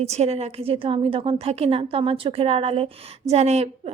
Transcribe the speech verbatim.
ছেড়ে রাখে, যেহেতু আমি তখন থাকি না, তো আমার চোখের আড়ালে জানে